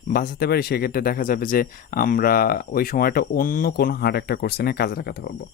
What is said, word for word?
বাঁচাতে পারি, সেক্ষেত্রে দেখা যাবে যে আমরা ওই সময়টা অন্য কোনো হার্ড একটা কোর্সে নিয়ে কাজে লাগাতে পারবো।